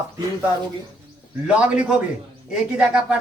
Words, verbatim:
तीन तारोगे, लॉग लिखोगे एक ही जगह पर